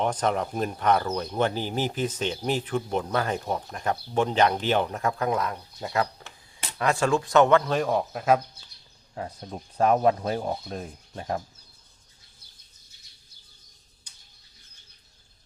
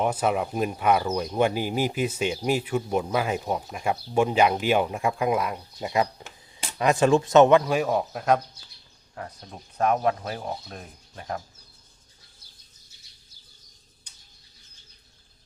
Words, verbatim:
ขอสำหรับเงินพารวยงวดนี้มีพิเศษมีชุดบนมาให้พร้อมนะครับบนอย่างเดียวนะครับข้างล่างนะครับสรุปเสาวันหวยออกนะครับสรุปเสาวันหวยออกเลยนะครับ